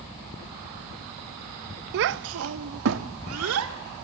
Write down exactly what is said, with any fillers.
Nothing.